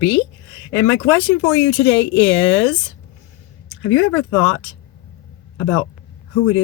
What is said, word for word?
happy. And my question for you today is, have you ever thought about who it is